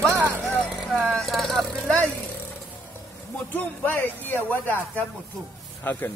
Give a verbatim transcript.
ba Abdullahi mutum bai iya wadata mutum. Hakan